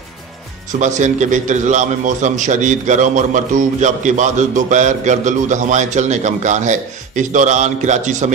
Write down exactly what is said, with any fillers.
सुबह से इनके बेहतर जिला में मौसम शदीद गर्म और मरतूब, जबकि बाद दोपहर गर्द आलूद हवाएं चलने का इम्कान है। इस दौरान कराची समेत